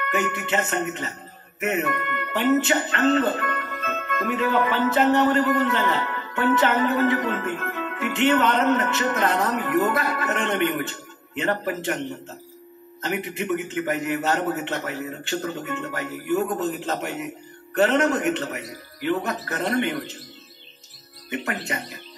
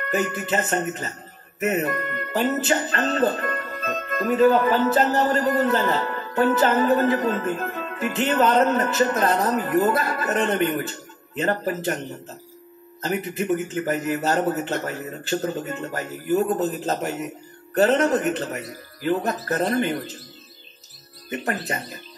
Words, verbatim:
काही तिथ्या सांगितल्या ते पंच अंग तुम्ही देवा पंचांगामध्ये बघून सांगा पंच अंग म्हणजे कोणते तिथी वार नक्षत्रानाम योगा करणमेवच याला पंचांग म्हणतात. आम्ही तिथी बघितली पाहिजे वार बघितला पाहिजे नक्षत्र बघितलं पाहिजे योग बघितला पाहिजे करण बघितलं पाहिजे योगा करणमेवच ते पंचांग.